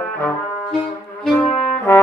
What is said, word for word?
(no speech)